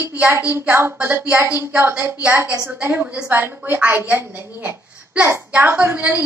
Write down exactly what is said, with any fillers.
PR team क्या मतलब PR team क्या होता है, पीआर कैसे होता है, मुझे इस बारे में कोई आइडिया नहीं है। प्लस यहाँ पर रुबीना ने